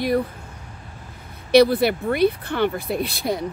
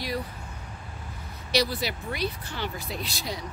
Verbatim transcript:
you. It was a brief conversation.